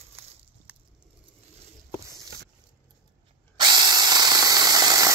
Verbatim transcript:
(no speech)